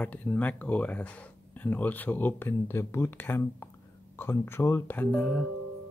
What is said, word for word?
in Mac O S and also open the Boot Camp control panel